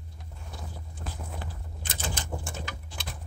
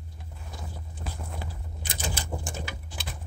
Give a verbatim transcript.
(no speech)